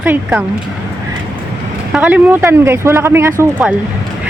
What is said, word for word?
Kikang. Nakalimutan guys, wala kaming asukal.